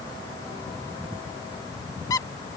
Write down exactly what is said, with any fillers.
(no speech)